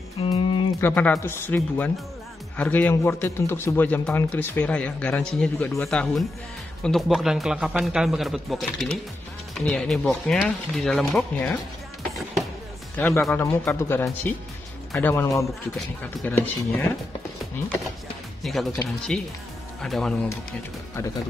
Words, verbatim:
hmm, delapan ratus ribuan. Harga yang worth it untuk sebuah jam tangan Chris Vera ya. Garansinya juga dua tahun. Untuk box dan kelengkapan kalian bakal dapat box kayak gini. Ini ya, ini boxnya. Di dalam boxnya kalian bakal nemu kartu garansi. Ada manual book juga nih kartu garansinya. Nih, ini kartu garansi. Ada manual booknya juga. Ada kartu